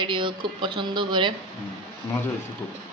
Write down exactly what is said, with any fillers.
Video খুব পছন্দ করে, মজা হয়েছে খুব।